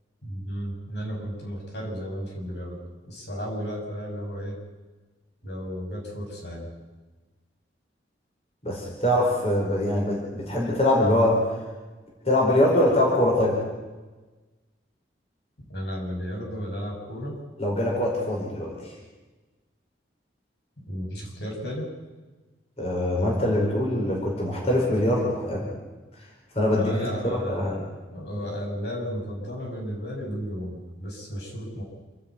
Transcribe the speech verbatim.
مم. لا انا كنت محترف زمان في الرياضة، بس بلعبه دلوقتي بقى اللي هو ايه، لو جت فرصة يعني. بس بتعرف ب- يعني بت- بتحب تلعب اللي هو تلعب بلياردو ولا تلعب كوره طيب؟ العب بلياردو ولا العب كورة؟ لو جالك وقت فاضي دلوقتي. مفيش اختيار تاني. آه، ما انت اللي بتقول كنت محترف بلياردو فاهم، فانا بديك اه لا اختيارات. هو، هو اللعبة المفضلة بالنسبة لي البينج بونج، بس مش شوطة.